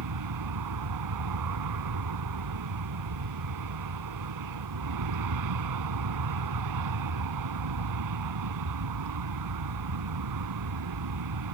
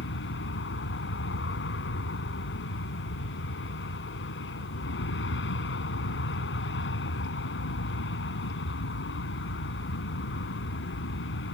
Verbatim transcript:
(no speech)